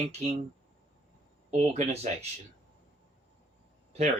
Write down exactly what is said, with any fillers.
thinking organization. Period.